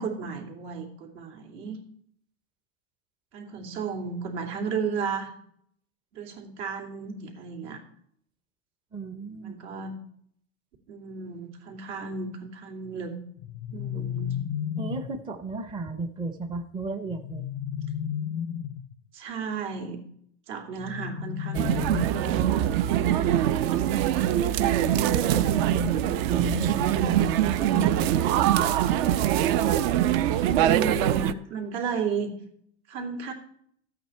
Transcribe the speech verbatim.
กฎหมายด้วย กฎหมาย การขนส่ง กฎหมายทางเรือ เรือชนกัน ย อะไรอย่างเงี้ย อืม มันก็ อืม ค่อนข้าง ค่อนข้างลึก อืม นี้ก็คือเจาะเนื้อหาลึกเลยใช่เปล่า? รู้ละเอียดเลย ใช่ เจาะเนื้อหาค่อนข้างลึก Vale. มันก็เลยค่อนข้าง